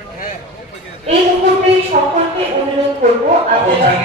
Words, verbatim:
এই মুহূর্তে সকলকে অনুরোধ করব আপনারা